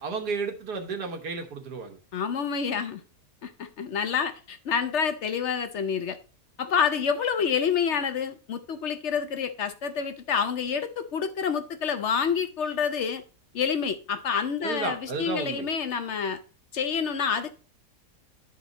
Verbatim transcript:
அவங்க எடுத்துட்டு வந்து நம்ம கையில குடுத்துருவாங்க. ஆமாம் ஐயா. நல்லா நன்றாக தெளிவாக சொன்னீர்கள். அப்ப அது எவ்வளவு எளிமையானது. முத்து குளிக்கிறதுக்குரிய கஷ்டத்த விட்டுட்டு, அவங்க எடுத்து குடுக்குற முத்துக்கள வாங்கிக் கொள்றது எளிமை. அப்ப அந்த அதுதான், அதுதான் உண்மை. விஷயங்களையுமே நம்ம செய்யணும்னா, அதுக்கு